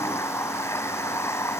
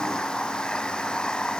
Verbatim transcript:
(no speech)